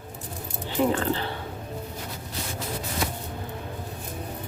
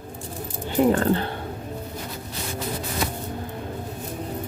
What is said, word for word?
Hang on.